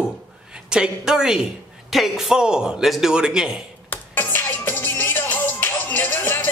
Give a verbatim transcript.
Take three. Take four. Let's do it again.